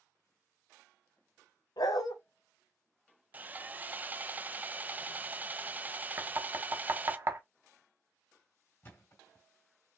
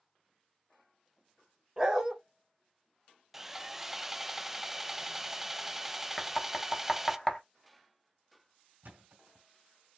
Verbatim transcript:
(no speech)